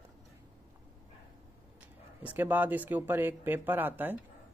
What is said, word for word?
इसके बाद इसके ऊपर एक पेपर आता है,